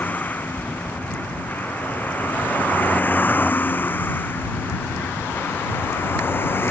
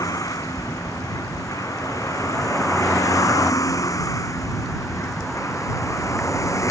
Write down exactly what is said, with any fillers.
(no speech)